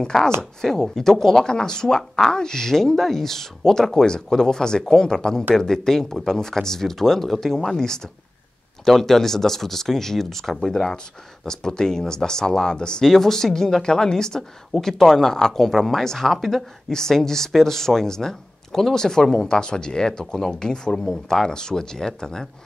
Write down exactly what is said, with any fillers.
em casa, ferrou. Então coloca na sua agenda isso. Outra coisa, quando eu vou fazer compra, para não perder tempo e para não ficar desvirtuando, eu tenho uma lista. Então ele tem a lista das frutas que eu ingiro, dos carboidratos, das proteínas, das saladas. E aí eu vou seguindo aquela lista, o que torna a compra mais rápida e sem dispersões, né? Quando você for montar a sua dieta, ou quando alguém for montar a sua dieta, né?